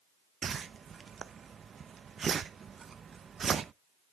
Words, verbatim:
(no speech)